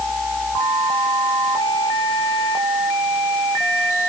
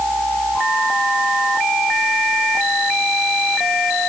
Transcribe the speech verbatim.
(no speech)